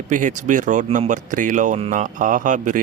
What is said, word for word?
APHB road number త్రీలో ఉన్న ఆహా బిర్యానీ